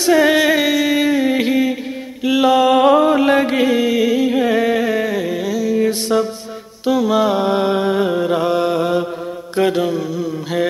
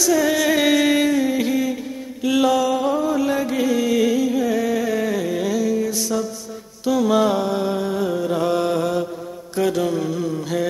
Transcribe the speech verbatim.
से ही लो लगी है, सब तुम्हारा करम है।